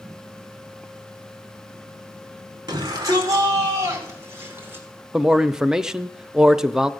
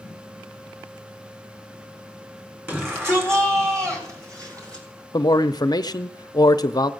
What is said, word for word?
Two more! For more information or to vote